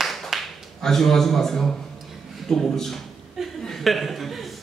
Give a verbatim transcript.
아쉬워하지 마세요. 또 모르죠.